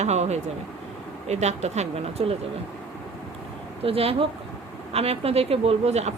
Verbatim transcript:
হাওয়া হয়ে যাবে, এই দাগটা থাকবে না, চলে যাবে। তো যাই হোক, আমি আপনাদেরকে বলবো যে